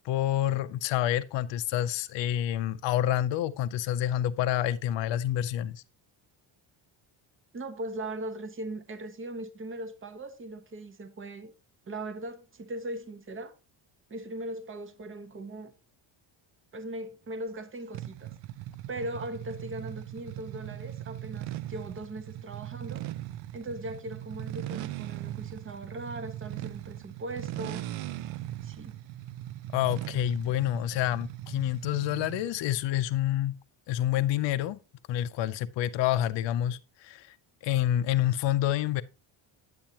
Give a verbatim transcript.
por saber cuánto estás eh, ahorrando o cuánto estás dejando para el tema de las inversiones. No, pues la verdad recién he recibido mis primeros pagos y lo que hice fue, la verdad, si te soy sincera, mis primeros pagos fueron como, pues me, me los gasté en cositas. Pero ahorita estoy ganando quinientos dólares, apenas llevo dos meses trabajando, entonces ya quiero como empezar a ponerme juicios a ahorrar, a establecer un presupuesto. Sí, Ah, ok, bueno, o sea, quinientos dólares es, es un, es un buen dinero con el cual se puede trabajar, digamos, en, en un fondo de inversión.